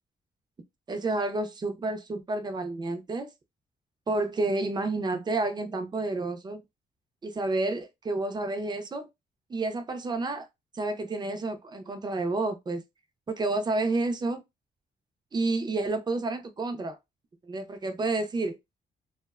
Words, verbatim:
Eso es algo súper, súper de valientes, porque imagínate a alguien tan poderoso y saber que vos sabes eso y esa persona sabe que tiene eso en contra de vos, pues, porque vos sabes eso y, y él lo puede usar en tu contra, ¿entendés? Porque él puede decir,